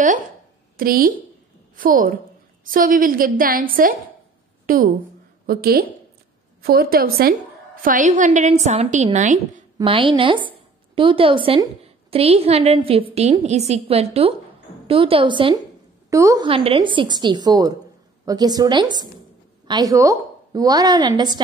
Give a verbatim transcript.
three, four. So we will get the answer two. Okay. four thousand five hundred seventy-nine minus two thousand three hundred fifteen is equal to two thousand two hundred sixty-four. Okay students, I hope you are all understand.